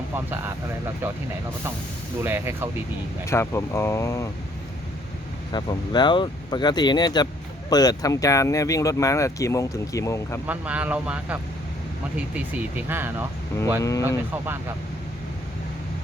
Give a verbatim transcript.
ความสะอาดอะไรเราจอดที่ไหนเราก็ต้องดูแลให้เขาดีๆเลยครับผมอ๋อครับผมแล้วปกติเนี่ยจะเปิดทำการเนี่ยวิ่งรถม้าตั้งแต่กี่โมงถึงกี่โมงครับมันมาเรามากับบางทีตีสี่ตีห้าเนาะกว่าเราจะเข้าบ้านครับ